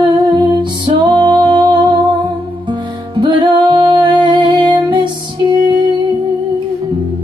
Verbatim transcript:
song, but I